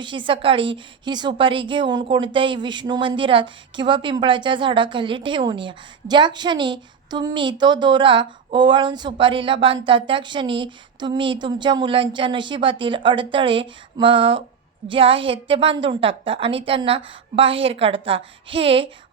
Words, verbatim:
दिवशी सकाळी ही सुपारी घेऊन कोणत्याही विष्णू मंदिरात किंवा पिंपळाच्या झाडाखाली ठेवून या. ज्या क्षणी तुम्ही तो दोरा ओवाळून सुपारीला बांधता त्या क्षणी तुम्ही तुमच्या मुलांच्या नशिबातील अडथळे म जे आहेत ते बांधून टाकता आणि त्यांना बाहेर काढता. हे